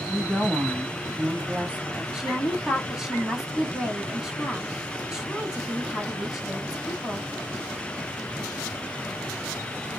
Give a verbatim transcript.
You go on. And bless her. Gianni thought that she must be brave and try. Try to think how to reach those people.